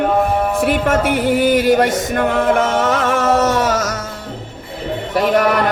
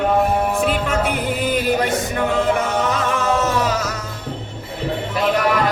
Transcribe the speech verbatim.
Shripati वैष्णवाला